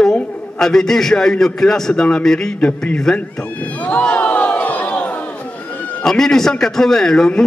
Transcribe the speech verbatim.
avait déjà une classe dans la mairie depuis vingt ans. En mille huit cent quatre-vingts, le